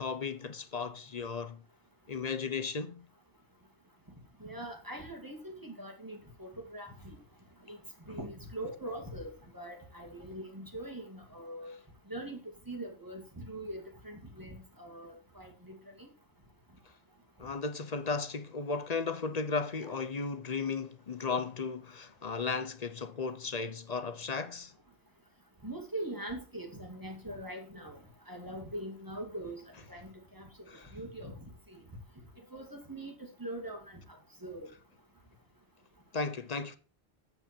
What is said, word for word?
hobby that sparks your imagination? Yeah, I have recently gotten into photography. It's been a slow process, but I really enjoying uh, learning to see the world through a different lens, uh, quite literally. Uh, that's a fantastic. What kind of photography are you dreaming drawn to? Uh, landscapes, or portraits, or abstracts? Mostly landscapes and nature right now. I love being outdoors and trying to capture the beauty of the scene. It forces me to slow down and observe. Thank you. Thank you.